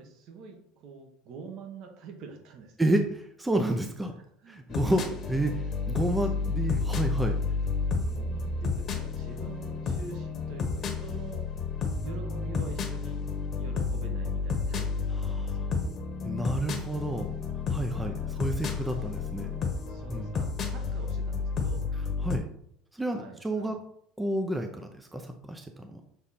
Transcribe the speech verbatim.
すごいこう傲慢なタイプだったんです。え、そうなんですか。ごえごまりはいはい。なるほど。はいはい。そういう性格だったんですね。うん。サッカーをしてたんですけど、はい。それははい。小学校ぐらいからですか？サッカーしてたのは。